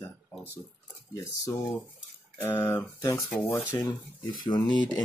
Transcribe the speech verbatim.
also. Yes, so uh, thanks for watching. If you need any